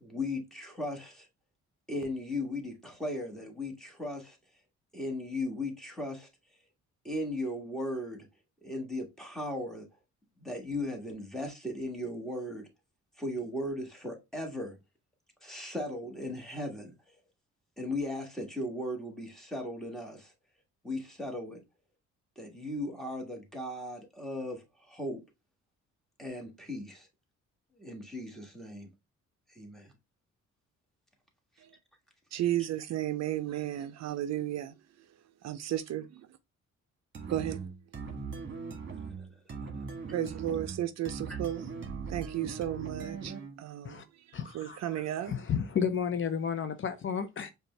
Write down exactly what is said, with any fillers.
we trust in you. We declare that we trust in you. We trust in your word, in the power that you have invested in your word, for your word is forever settled in heaven. And we ask that your word will be settled in us. We settle it, that you are the God of hope and peace. In Jesus' name, amen. Jesus' name, amen. Hallelujah. Um, sister, go ahead. Praise the Lord, Sister Sequilla. Thank you so much um, for coming up. Good morning, everyone on the platform.